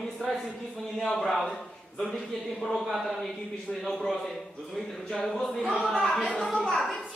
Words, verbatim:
Адміністрацію Тісмані не обрали, завдяки тим провокаторам, які пішли навпроти. Розумієте, хоча ВОЗ не